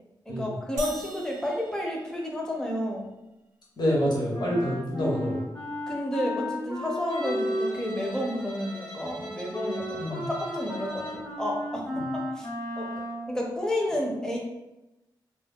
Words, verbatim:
그러니까 음. 그런 친구들이 빨리빨리 풀긴 하잖아요. 네, 맞아요. 빨리 푼- 푼다고 하더라고요. 근데 어쨌든 사소한 거에도 그렇게 매번 그러니까 매번 약간 깜짝깜짝 놀랄 것 같아요. 아, 어, 그러니까 꾼에 있는 애